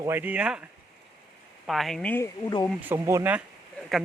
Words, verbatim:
สวยดีนะฮะป่าแห่งนี้อุดมสมบูรณ์นะ